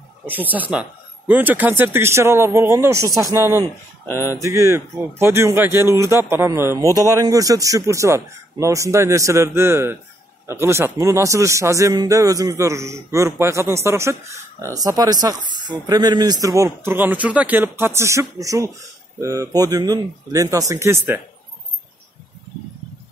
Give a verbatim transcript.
ушул сахна. Көбүнчө концерттик иш-чаралар болгондо ушул сахнанын тиги подиумга келип ырдап, анан модаларын көрсөтүшүп ырчылар. Мына ушундай нерселерди кылышат. Мунун ачылыш аземинде өзүңүздөр көрүп байкадыңыздар окшойт. Сапар Исаков премьер-министр болуп турган учурда келип катышып ушул подиумдун лентасын кести.